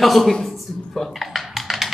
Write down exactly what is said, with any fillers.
Warum ist super?